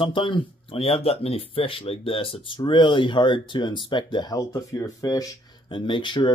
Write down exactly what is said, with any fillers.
Sometimes when you have that many fish like this, it's really hard to inspect the health of your fish and make sure